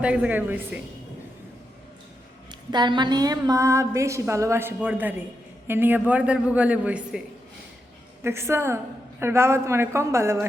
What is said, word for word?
এক জায়গায় বইছে, তার মানে মা বেশি ভালোবাসে বর্দারে, এদিকে বর্দার ভূগোলে বইছে, দেখছো? আর বাবা তোমার কম ভালোবাসে।